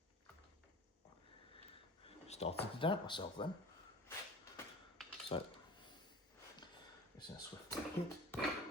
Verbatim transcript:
Started to doubt myself then. So, just going to swiftly hit